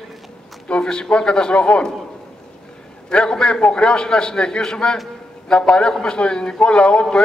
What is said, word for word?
των φυσικών καταστροφών. Έχουμε υποχρέωση να συνεχίσουμε να παρέχουμε στον ελληνικό λαό το